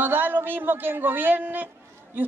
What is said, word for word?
Nos da lo mismo quien gobierne.